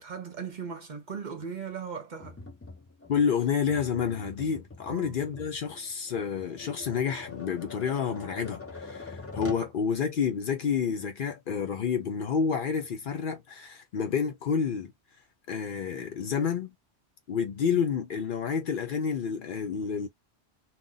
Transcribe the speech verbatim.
تحدد انهي فيهم احسن، كل اغنيه لها وقتها. كل اغنيه ليها زمانها. دي عمرو دياب ده شخص شخص ناجح ب- بطريقه مرعبه. هو وذكي ذكي ذكاء رهيب، ان هو عرف يفرق ما بين كل آه، زمن، ويديله نوعيه الاغاني